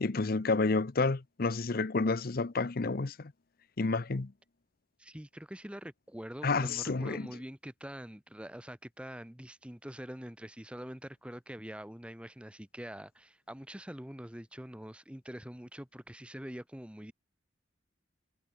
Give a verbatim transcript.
y pues el cabello actual. No sé si recuerdas esa página o esa imagen. Sí, creo que sí la recuerdo, Ah, pero no su recuerdo muy mecha. bien qué tan, ra- o sea, qué tan distintos eran entre sí. Solamente recuerdo que había una imagen así que a, a muchos alumnos, de hecho, nos interesó mucho porque sí se veía como muy